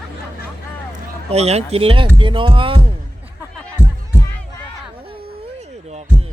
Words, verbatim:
ไปหยังกินแล้วพี่น้องดอกนี่